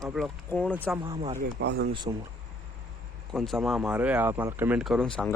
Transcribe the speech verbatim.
आपला कोणचा महामार्ग आहे पासून समोर कोणचा महामार्ग आहे आम्हाला कमेंट करून सांगा.